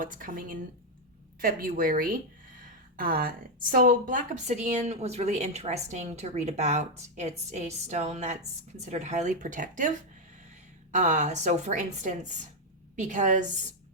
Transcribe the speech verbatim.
what's coming in February. Uh, so Black Obsidian was really interesting to read about. It's a stone that's considered highly protective. Uh, so for instance, because